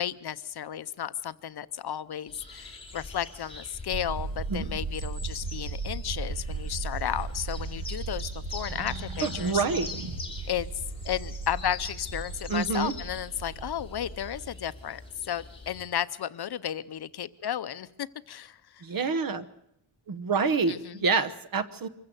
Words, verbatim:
weight necessarily. It's not something that's always reflected on the scale, but then Mhm. maybe it'll just be in inches when you start out. So when you do those before and after pictures, Right. it's and I've actually experienced it myself, and Mhm. then it's like, "Oh, wait, there is a difference." So and then that's what motivated me to keep going. Yeah. Right. Mhm. Yes, absol